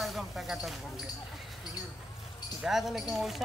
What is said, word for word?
একদম টাকা টাকা বলবে যা দিলে কি ওই